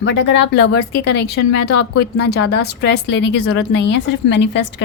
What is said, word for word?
but अगर आप lovers के कनेक्शन में है तो आपको इतना ज़्यादा स्ट्रेस लेने की ज़रूरत नहीं है, सिर्फ मैनिफेस्ट